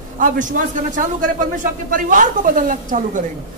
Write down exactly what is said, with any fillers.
आप विश्वास करना चालू करें, परमेश्वर आपके परिवार को बदलना चालू करेगा।